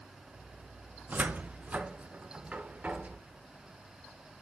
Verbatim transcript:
(no speech)